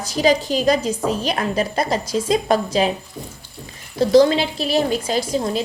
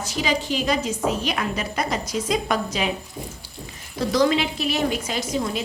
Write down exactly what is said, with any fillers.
ही रखिएगा जिससे ये अंदर तक अच्छे से पक जाए। तो दो मिनट के लिए हम एक साइड से होने